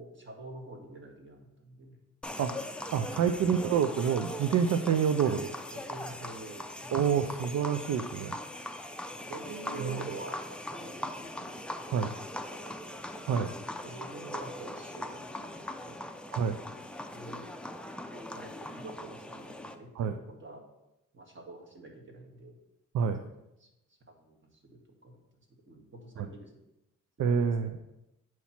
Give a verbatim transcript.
車道の方に出ないといけなかったんで。あ、あ、サイクリングロードってもう自転車専用道路。おお、素晴らしいですね。はい。はい。はい。はい。まあ、車道を走んなきゃいけないんで。はい。車道にするとか、本当最近ですね。ええー。